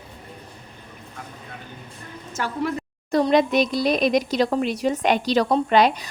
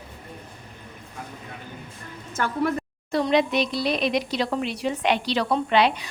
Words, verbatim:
তোমরা দেখলে এদের কীরকম রিচুয়ালস, একই রকম প্রায়।